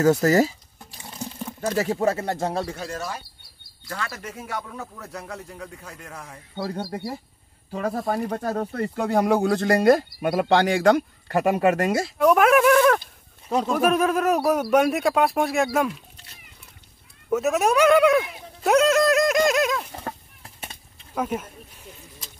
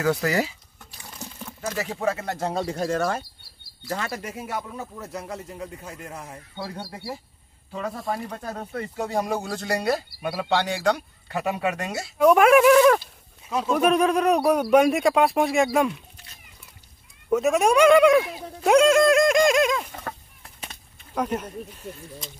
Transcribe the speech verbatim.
दोस्तों ये इधर देखिए पूरा कितना जंगल दिखाई दे रहा है। जहाँ तक देखेंगे आप लोग ना पूरा जंगल ही जंगल दिखाई दे रहा है। और इधर देखिए थोड़ा सा पानी बचा है दोस्तों, इसको भी हम लोग उलझ लेंगे, मतलब पानी एकदम खत्म कर देंगे। ओ भाई उधर उधर उधर बंदी के पास पहुंच गया एकदम। वो देखो देखो